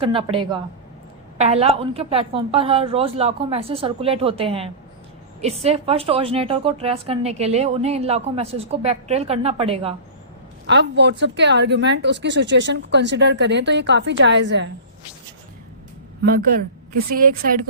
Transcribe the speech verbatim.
करना पड़ेगा। पहला, उनके प्लेटफॉर्म पर हर रोज़ लाखों मैसेज सर्कुलेट होते हैं। इससे फर्स्ट ओरिजिनेटर को ट्रेस करने के लिए उन्हें इन लाखों मैसेज को बैकट्रेल करना पड़ेगा। अब व्हाट्सएप के आर्गुमेंट उसकी सिचुएशन को कंसिडर करें तो ये काफ़ी जायज़ है, मगर किसी एक साइड को